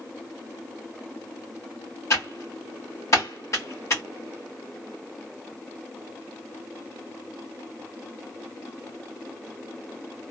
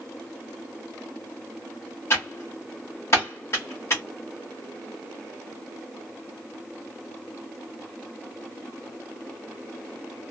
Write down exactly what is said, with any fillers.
(no speech)